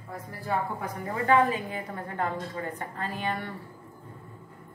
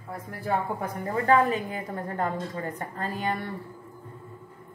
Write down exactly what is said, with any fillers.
और इसमें जो आपको पसंद है वो डाल लेंगे। तो मैं इसमें डालूंगी थोड़ा सा अनियन,